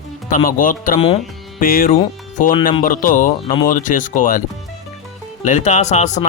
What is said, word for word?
తమ గోత్రము, పేరు, ఫోన్ నెంబరుతో నమోదు చేసుకోవాలి. లలితా సహస్రనామ